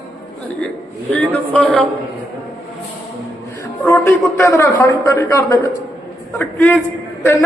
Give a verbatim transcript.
ਕੀ ਦੱਸਾਂ ਯਾਰ, ਰੋਟੀ ਕੁੱਤੇ ਤਰ੍ਹਾਂ ਖਾਣੀ ਪੈਣੀ ਘਰ ਦੇ ਵਿੱਚ। ਪਰ ਕੀ